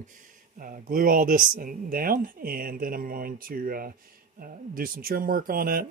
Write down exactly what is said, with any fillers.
uh, glue all this down, and then I'm going to uh, uh, do some trim work on it